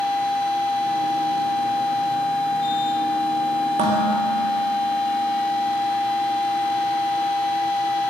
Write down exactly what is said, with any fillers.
(no speech)